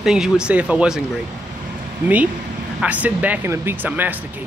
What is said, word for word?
Things you would say if I wasn't great. Me, I sit back in the beats I masticate.